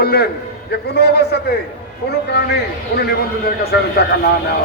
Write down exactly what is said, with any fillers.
বললেন যে কোনো অবস্থাতে কোনো কারণে কোনো নিবন্ধনের কাছে টাকা না নেওয়া।